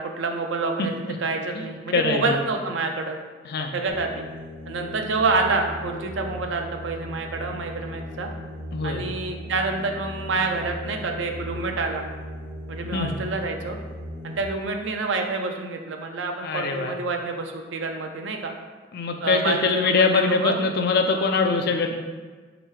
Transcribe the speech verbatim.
कुठला मोबाईल वापरायचा ते कळायचंच नाही. म्हणजे खरं मोबाईलच आहे. नव्हता माझ्याकडं हां. सगळ्यात आधी. नंतर जेव्हा आला फोर जीचा मोबाईल आला होता पहिले माझ्याकडं मायक्रोमॅक्सचा होय. आणि त्यानंतर मग माझ्या घरात नाही का ते एक रूममेट आला. म्हणजे मी हं. हॉस्टेलला राहायचो आणि त्या रूममेटनी ना वायफाय बसवून घेतलं. म्हणलं आपण अरे वाह! कॉलेजमध्ये वायफाय बसवू तिघांमध्ये नाही का. मग अ, काय सोशल बाकीचे मीडिया रूममध्ये दोघं बघण्यापासून तुम्हाला तर कोण अडवू शकत.